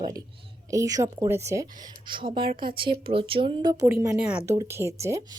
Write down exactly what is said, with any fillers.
বাড়ি এই সব করেছে, সবার কাছে প্রচণ্ড পরিমাণে আদর খেয়েছে।